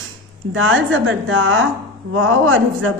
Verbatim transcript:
दाल ज़बर दा, वाव अलिफ ज़बर